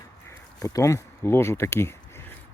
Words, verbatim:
Потім ложу такі